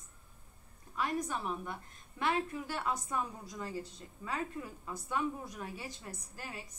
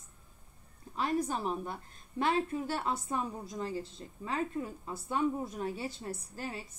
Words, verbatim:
Aynı zamanda Merkür de Aslan burcuna geçecek. Merkür'ün Aslan burcuna geçmesi demek